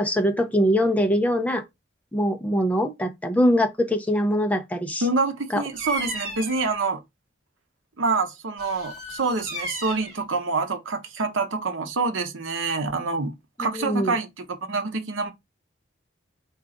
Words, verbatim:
するときに読んでるようなもものだった、文学的なものだったりし文学的がに、そうですね。別にあの、まあ、その、そうですね、ストーリーとかも、あと書き方とかもそうですね、あの、う格調高ん。いっていうか、文学的な